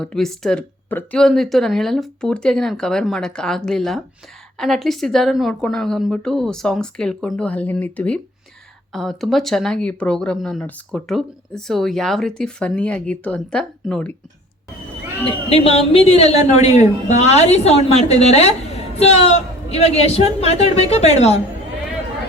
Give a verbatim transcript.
Twister ಪ್ರತಿಯೊಂದು ಇತ್ತು. ನಾನು ಹೇಳಲ್ಲ, ಪೂರ್ತಿಯಾಗಿ ನಾನು ಕವರ್ ಮಾಡೋಕ್ಕಾಗಲಿಲ್ಲ. ಆ್ಯಂಡ್ ಅಟ್ಲೀಸ್ಟ್ ಇದರ ನೋಡ್ಕೊಂಡು ಅಂದ್ಬಿಟ್ಟು ಸಾಂಗ್ಸ್ ಕೇಳಿಕೊಂಡು ಅಲ್ಲೇ ನಿಂತ್ವಿ. ತುಂಬ ಚೆನ್ನಾಗಿ ಈ ಪ್ರೋಗ್ರಾಮ್ನ ನಡೆಸ್ಕೊಟ್ರು. ಸೊ ಯಾವ ರೀತಿ ಫನ್ನಿಯಾಗಿತ್ತು ಅಂತ ನೋಡಿ. ನಿಮ್ಮ ಅಮ್ಮಿದಿರೆಲ್ಲ ನೋಡಿ ಭಾರಿ ಸೌಂಡ್ ಮಾಡ್ತಿದ್ದಾರೆ. ಸೊ ಇವಾಗ ಯಶವಂತ್ ಮಾತಾಡ್ಬೇಕಾ ಬೇಡವಾ?